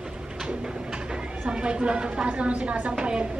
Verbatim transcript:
Sampay ko lang ng taas lang ng sinasampayan ko.